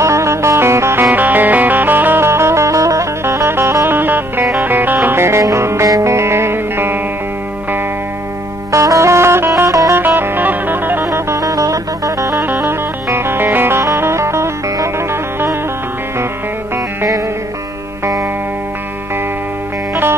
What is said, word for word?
(no speech)